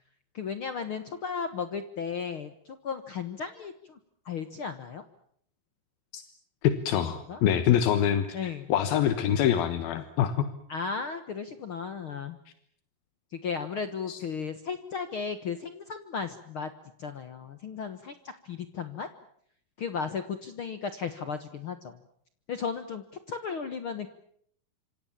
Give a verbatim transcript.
그 왜냐면은 초밥 먹을 때 조금 간장이 좀 달지 않아요? 그쵸. 그런가? 네. 근데 저는 네. 와사비를 굉장히 많이 넣어요. 아, 그러시구나. 그게 아무래도 그 살짝의 그 생선 맛, 맛 있잖아요. 생선 살짝 비릿한 맛? 그 맛을 고추냉이가 잘 잡아주긴 하죠. 근데 저는 좀 케첩을 올리면은